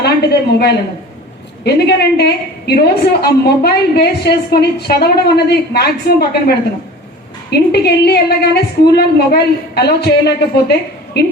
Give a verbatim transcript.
అలాంటిదే మొబైల్ అన్నది. ఎందుకనంటే ఈరోజు ఆ మొబైల్ బేస్ చేసుకొని చదవడం అన్నది మ్యాక్సిమం పక్కన పెడుతున్నాం. ఇంటికి వెళ్ళి వెళ్ళగానే స్కూల్లో మొబైల్ అలౌ చేయలేకపోతే